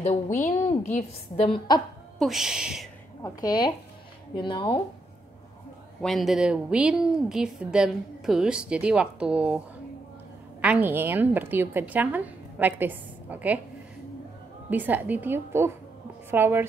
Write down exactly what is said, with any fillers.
The wind gives them a push. Okay, you know, when the wind give them push, jadi waktu angin bertiup kencang kan, like this. Okay, bisa ditiup tuh flowers